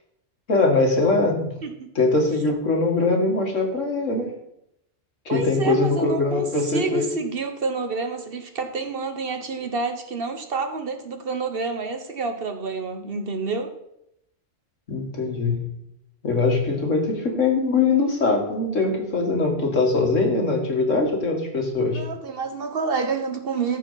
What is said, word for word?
Cara, mas sei lá, tenta seguir o cronograma e mostrar pra ele que Pois tem é, coisa mas no eu não cronograma pra ser consigo feito. seguir o cronograma se ele ficar teimando em atividades que não estavam dentro do cronograma. Esse que é o problema, entendeu? Entendi. Eu acho que tu vai ter que ficar engolindo o sapo. Não tem o que fazer, não. Tu tá sozinha na atividade ou tem outras pessoas? Não, tem mais uma colega junto comigo.